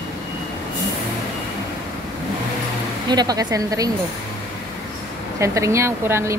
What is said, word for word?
Ini udah pakai centering tuh. Centeringnya ukuran